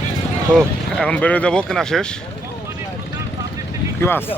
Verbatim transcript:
তো এখন বেরোয় যাবো, কেনা শেষ। কি মাছ?